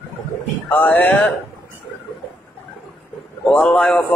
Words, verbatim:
Haye wallahi